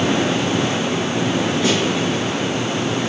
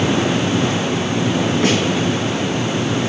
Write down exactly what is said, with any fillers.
(no speech)